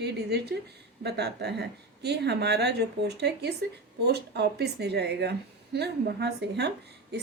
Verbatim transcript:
की डिजिट बताता है कि हमारा जो पोस्ट है किस पोस्ट ऑफिस में जाएगा ना, वहाँ से हम